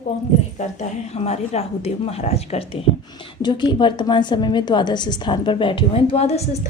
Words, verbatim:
कौन ग्रह करता है? हमारे राहु देव महाराज करते हैं, जो कि वर्तमान समय में द्वादश स्थान पर बैठे हुए हैं। द्वादश स्थान